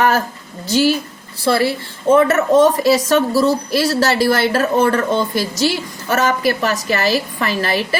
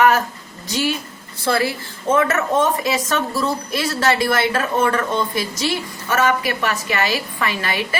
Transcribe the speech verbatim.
G sorry order of ए सब group is the divider order of ए जी, और आपके पास क्या है, एक फाइनाइट